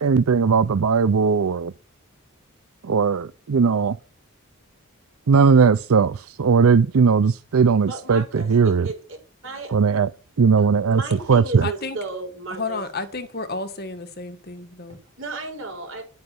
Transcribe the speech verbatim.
anything about the Bible or or you know none of that stuff, or they you know just they don't expect to hear it when they you know when they ask a question. I think hold on. I think we're all saying the same thing though. No, I know. I